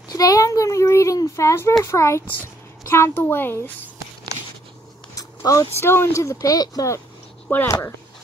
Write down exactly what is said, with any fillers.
Today I'm going to be reading Fazbear Fright's Count the Ways. Well, it's still into the pit, but whatever.